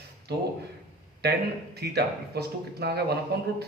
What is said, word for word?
तो tan theta equals to कितना आ गया वन अपॉन रूट